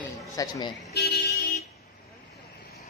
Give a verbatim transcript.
सच में